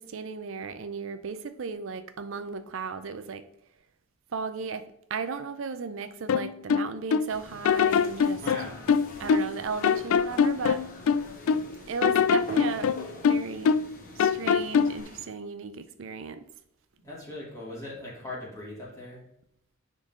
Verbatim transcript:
standing there and you're basically like among the clouds. It was like foggy. I, I don't know if it was a mix of like the mountain being so high and just, I don't know, the elevation or whatever, but it was definitely a very strange, interesting, unique experience. That's really cool. Was it like hard to breathe up there?